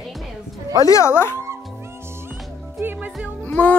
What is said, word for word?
mesmo. Ali, ó lá. Sim, mas eu não... Mano.